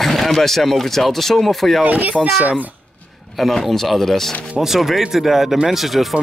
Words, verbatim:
En bij Sam ook hetzelfde. Zomaar voor jou van Sam. En dan ons adres. Want zo weten de, de mensen dus van